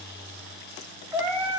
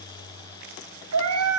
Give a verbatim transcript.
(no speech)